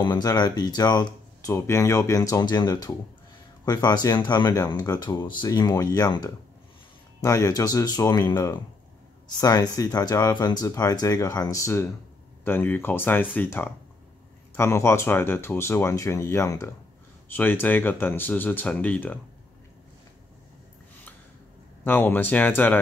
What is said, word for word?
我们再来比较左边、右边、中间的图，会发现它们两个图是一模一样的。那也就是说明了 sin 西塔加二分之派这个函式等于 cos 西塔，它们画出来的图是完全一样的，所以这一个等式是成立的。那我们现在再来